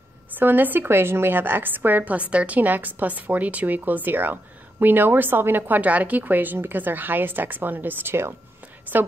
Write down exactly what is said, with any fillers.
So in this equation, we have x squared plus thirteen x plus forty-two equals zero. We know we're solving a quadratic equation because our highest exponent is two. So